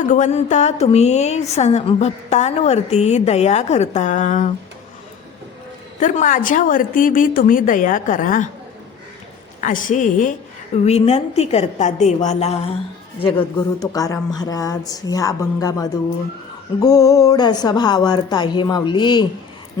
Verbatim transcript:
भगवंता तुम्ही सं भक्तांवरती दया करता, तर माझ्यावरती बी तुम्ही दया करा अशी विनंती करता देवाला जगद्गुरू तुकाराम महाराज ह्या अभंगामधून. गोड असा भावार्थ आहे माऊली.